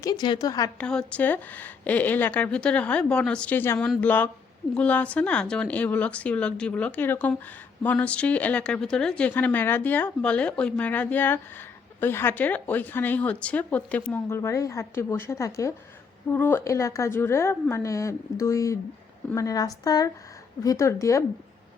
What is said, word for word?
কি যেহেতু হাটটা হচ্ছে এলাকার ভিতরে হয়, বনশ্রী যেমন ব্লকগুলো আছে না, যেমন এ block, C block, D block, এরকম বনশ্রী এলাকার ভিতরে যেখানে মেরাদিয়া বলে, ওই মেরাদিয়া ওই হাটের ওইখানেই হচ্ছে প্রত্যেক মঙ্গলবারে এই হাটটি বসে থাকে। পুরো এলাকা জুড়ে মানে দুই মানে রাস্তার ভিতর দিয়ে